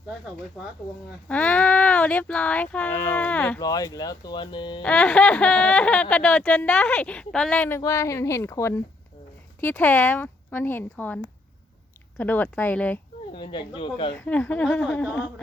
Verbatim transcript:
ได้เสาไฟฟ้าตัวไงอ้าวเรียบร้อยค่ะเรียบร้อยอีกแล้วตัวนึงกระโดดจนได้ตอนแรกนึกว่ามันเห็นคนที่แท้มันเห็นคอนกระโดดใส่เลยมันอยากอยู่กับ